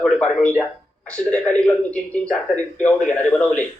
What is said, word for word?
थोडेफार मिळू द्या. असे जर एका लेखला तुम्ही तीन तीन चार चार पेआउट घेणारे बनवले